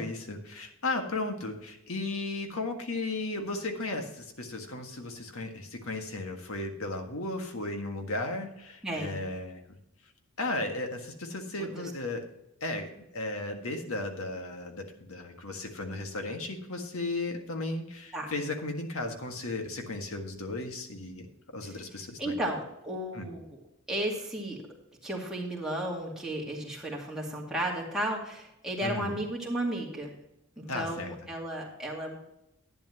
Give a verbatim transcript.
Isso. Ah, pronto. E como que você conhece essas pessoas? Como se vocês conhe- se conheceram? Foi pela rua? Foi em um lugar? É, É, Ah, é, essas pessoas você, muitas. é, é, é, desde a, da, da, da- que você foi no restaurante e que você também Tá. fez a comida em casa. Como você, você conheceu os dois e as outras pessoas também? Então, Hum. o esse que eu fui em Milão, que a gente foi na Fundação Prada, tal, ele era um Uhum. amigo de uma amiga. Ah, Então certo. ela ela